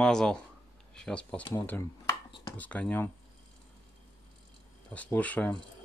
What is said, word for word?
Мазал. Сейчас посмотрим, пусканем, послушаем.